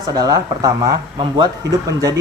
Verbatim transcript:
adalah pertama, membuat hidup menjadi